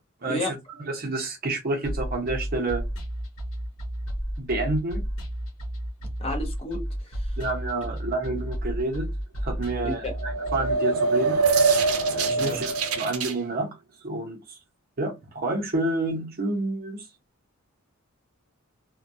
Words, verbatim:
Äh, ich Ja, würde sagen, dass wir das Gespräch jetzt auch an der Stelle beenden. alles gut. Wir haben ja lange genug geredet. Es hat mir Ja. gefallen, mit dir zu reden. Ich wünsche dir eine angenehme Nacht und ja, träum schön. Tschüss.